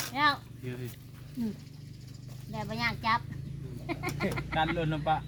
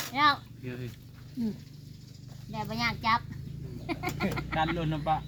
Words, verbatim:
แล้วเฮ้ยแดดบ่ยากจับการหล่นลงปะ